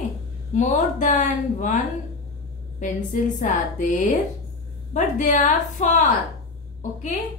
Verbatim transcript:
More than one pencils are there, but they are far. Okay.